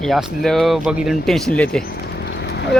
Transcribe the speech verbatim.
हे असलं बघितलं टेन्शन येते.